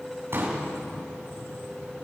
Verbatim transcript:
(no speech)